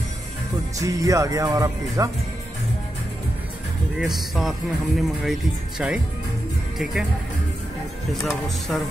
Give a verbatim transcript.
तो जी ये आ गया हमारा पिज़्ज़ा। और ये साथ में हमने मंगाई थी चाय, ठीक है। पिज़्ज़ा को सर्व